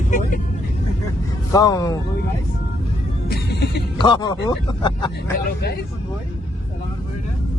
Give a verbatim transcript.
Come. Boy, guys. Come. Hello guys. Boy.